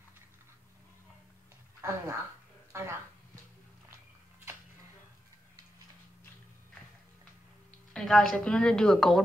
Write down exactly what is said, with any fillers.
I know. I know. And guys, if you want to do a gold